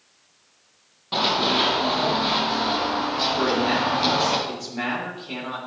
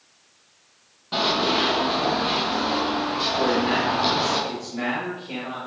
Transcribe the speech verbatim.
For analysis, its matter cannot